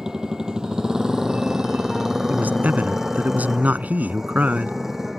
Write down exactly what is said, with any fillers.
It was evident that it was not he who cried.